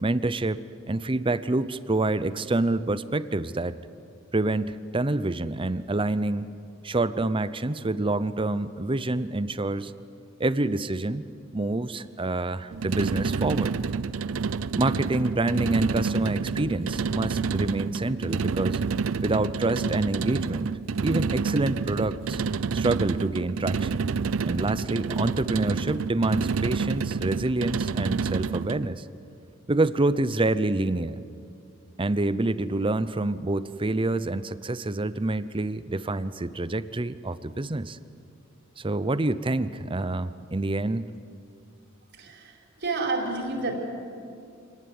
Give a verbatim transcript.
Mentorship and feedback loops provide external perspectives that prevent tunnel vision, and aligning short term actions with long term vision ensures every decision moves uh, the business forward. Marketing, branding, and customer experience must remain central because without trust and engagement, even excellent products struggle to gain traction. And lastly, entrepreneurship demands patience, resilience, and self awareness because growth is rarely linear, and the ability to learn from both failures and successes ultimately defines the trajectory of the business. So, what do you think uh, in the end? Yeah, I believe that